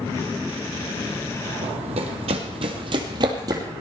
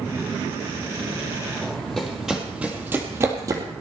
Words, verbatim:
(no speech)